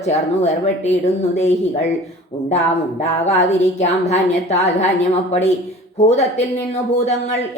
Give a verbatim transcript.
ചേർന്നു വേർപെട്ടിയിടുന്നു ദേഹികൾ. ഉണ്ടാമുണ്ടാകാതിരിക്കാം ധാന്യത്താൽ ധാന്യമപ്പടി. ഭൂതത്തിൽ നിന്നു ഭൂതങ്ങൾ